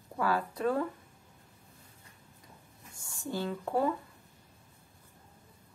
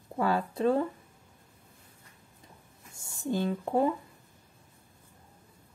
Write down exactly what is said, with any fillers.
quatro, cinco,